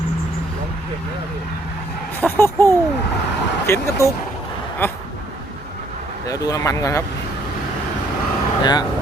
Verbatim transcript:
ลองเข็นเลยพี่เข็นกระตุกเอาเดี๋ยวดูน้ำมันก่อนครับเนี่ย